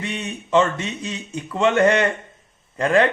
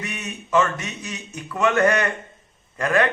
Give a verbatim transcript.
B और D E equal है, correct.